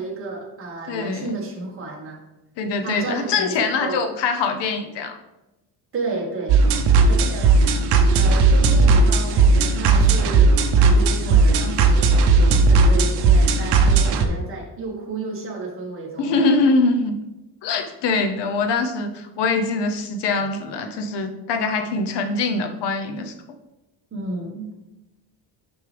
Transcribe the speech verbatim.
一个呃良性的对循环呢。对对对，然后挣钱了就拍好电影这样。对对，而且呃有些地方我们看是蛮幽默的，当时有整个影院大家都好像在又哭又笑的氛围中。对的，我当时我也记得是这样子的，就是大家还挺沉浸的，观影的时候。嗯。